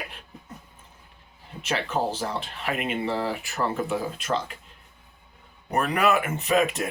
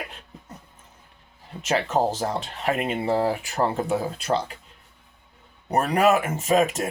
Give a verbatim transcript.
Jack calls out, hiding in the trunk of the truck. We're not infected.